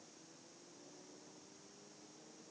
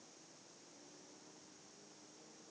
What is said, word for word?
(no speech)